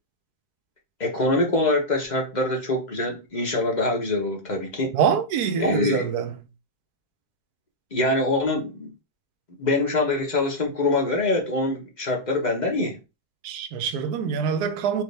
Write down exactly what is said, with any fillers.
Ekonomik olarak da şartları da çok güzel. İnşallah daha güzel olur tabii ki. Hangi Ee, özelde? Yani onun benim şu andaki çalıştığım kuruma göre evet onun şartları benden iyi. Şaşırdım. Genelde kamu